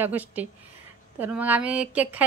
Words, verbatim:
गोष्टी. तर मग आम्ही एक केक खाय